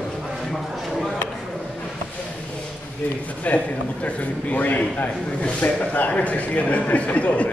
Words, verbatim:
Aspetta, non poter ripetere. Aspetta, dai, questo sia del settore.